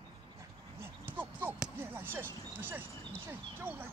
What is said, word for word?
Go, go! Yeah, like shush, shush, shush. Joe, like.